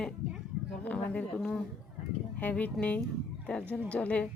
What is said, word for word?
আমাদের কোনো হ্যাবিট নেই, তার জন্য জলে